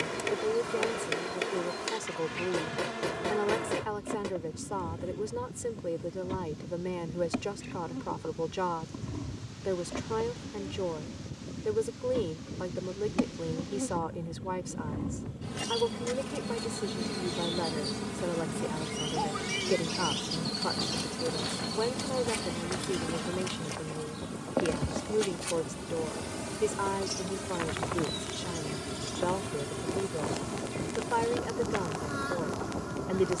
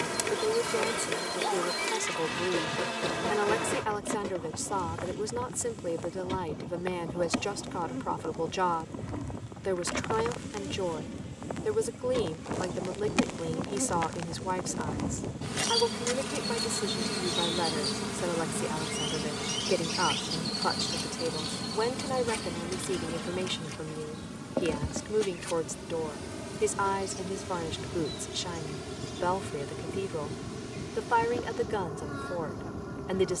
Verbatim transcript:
The bullet glanced at it with irrepressible glee, and Alexei Alexandrovich saw that it was not simply the delight of a man who has just got a profitable job. There was triumph and joy. There was a gleam, like the malignant gleam he saw in his wife's eyes. "I will communicate my decision to you by letter," said Alexei Alexandrovich, getting up and clutched at the table. "When can I reckon on receiving information from you?" he asked, moving towards the door, his eyes and his varnished boots shining. Belfry of the cathedral, the firing of the guns on the fort, and the